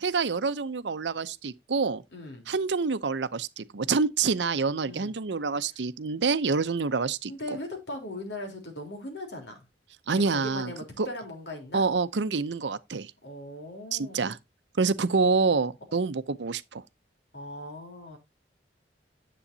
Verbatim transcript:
회가 여러 종류가 올라갈 수도 있고 음. 한 종류가 올라갈 수도 있고 뭐 참치나 연어 이렇게 한 종류 올라갈 수도 있는데 여러 종류 올라갈 수도 있고. 근데 회덮밥 우리나라에서도 너무 흔하잖아. 아니야. 뭐 그, 특별한 뭔가 있나? 어, 어 그런 게 있는 것 같아. 오. 진짜. 그래서 그거 어. 너무 먹어보고 싶어. 어.